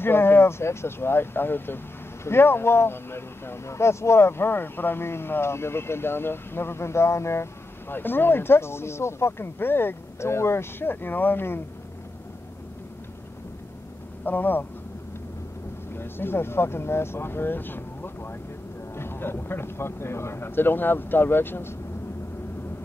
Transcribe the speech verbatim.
You're gonna have Texas, right? I heard the. Yeah, well, that's what I've heard, but I mean. Uh, you never been down there? Never been down there. Like and really, Texas is so fucking big to yeah. where shit, you know. I mean, I don't know. He's that fucking massive bridge. Look like it. Uh, where the fuck they are? They don't have directions.